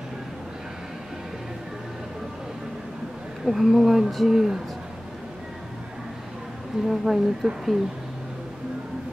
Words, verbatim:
Ой, молодец. Давай, не тупи.